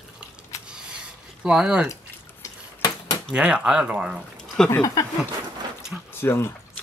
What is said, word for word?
这玩意儿粘牙呀，这玩意儿香。